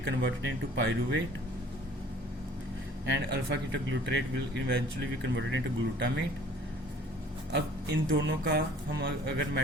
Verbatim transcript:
converted into pyruvate, and अल्फा-ketoglutarate will eventually be converted into glutamate. अब इन दोनों का हम अगर